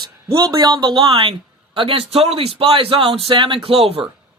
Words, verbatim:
will be on the line against Totally Spy's own Sam and Clover.